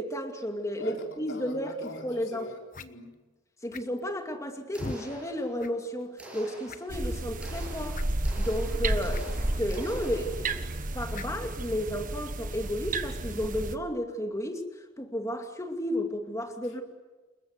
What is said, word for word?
tantrums, les, les crises de nerfs qui font les enfants, c'est qu'ils n'ont pas la capacité de gérer leurs émotions. Donc ce qu'ils sentent, ils le sentent très fort. Donc euh, que, non, mais, par base, les enfants sont égoïstes parce qu'ils ont besoin d'être égoïstes pour pouvoir survivre, pour pouvoir se développer.